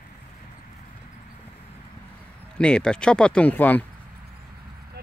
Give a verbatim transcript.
Népes csapatunk van.